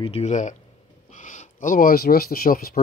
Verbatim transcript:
We do that. Otherwise, the rest of the shelf is perfect.